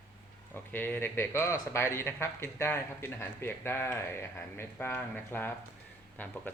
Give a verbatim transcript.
โอเคเด็กๆก็สบายดีนะครับกินได้ครับกินอาหารเปียกได้อาหารเม็ดบ้างนะครับตามปก